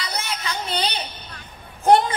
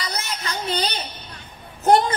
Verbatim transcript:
การแรกครั้งนี้คุ้ม